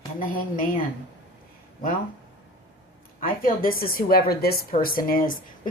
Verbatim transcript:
And the Hanged Man. Well, I feel this is whoever this person is.